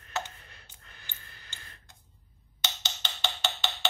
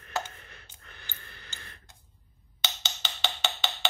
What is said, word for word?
(no speech)